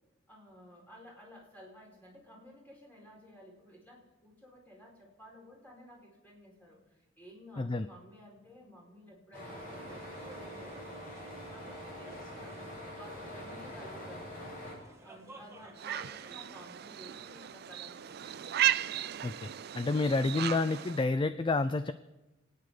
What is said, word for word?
ఆహ్, అలా అలా సలహా ఇచ్చింది. అంటే కమ్యూనికేషన్ ఎలా చేయాలి? ఇప్పుడు ఇట్లా కూర్చోబెట్టి ఎలా చెప్పాలో కూడా తనే నాకు ఎక్స్‌ప్లెయిన్ చేశారు. "ఏం కాదు అదేను. మమ్మీ అంటే మమ్మీని ఎప్పుడైనా గుర్తుపెట్టుకోవాలి. వాళ్ళు చేస్తారు. వాళ్ళు ఫ్రెండ్స్ కలుస్తారు. అన్ అలా అని చెప్పి నాకు ఆన్సర్ చేసి నాకలా చెప్పింది. ఓకే. అంటే మీరడిగిన దానికి డైరెక్ట్‌గా ఆన్సర్ చె